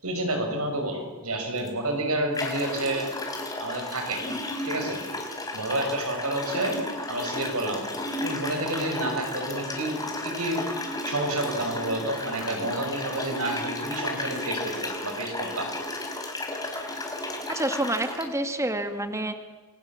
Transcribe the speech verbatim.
তুই চিন্তা কর, তুমি আমাকে বল যে আসলে ভোটাধিকার যদি হচ্ছে আমাদের থাকে, ঠিক আছে, ধরো একটা সরকার হচ্ছে আমরা সিলেক্ট করলাম, ভোটাধিকার যদি না থাকে তাহলে কি কি কি সমস্যা করতাম বলতো? মানে একটা গণতান্ত্রিক সরকার যদি না থাকে কি সমস্যা ফেস করতাম বা ফেস করতাম? আচ্ছা শোনো, একটা দেশের মানে